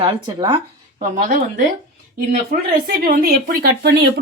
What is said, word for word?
தாளிச்சிடலாம். இப்போ முதல் வந்து இந்த ஃபுல் ரெசிபி வந்து எப்படி கட் பண்ணி எப்படி